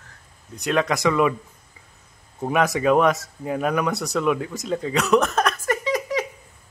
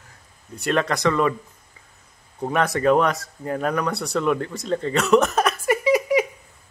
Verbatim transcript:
Di sila kasulod. Kung nasa gawas, niya na naman sa sulod, di po sila kagawas.